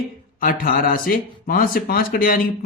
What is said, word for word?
अठारह से पांच से पांच कट यानी